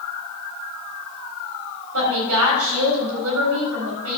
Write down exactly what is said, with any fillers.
But may God shield and deliver me from the fate